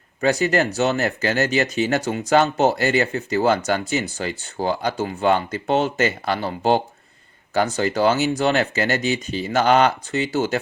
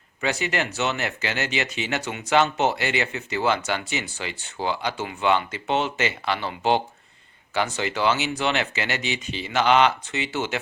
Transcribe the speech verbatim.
President John F Kennedy thi na chungchang po Area fifty-one chanchin soi chua atumwang ti polte anom bok kan soi to angin John F Kennedy thi na a chui tu te